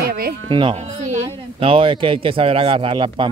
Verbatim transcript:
No, no, es que hay que saber agarrarla para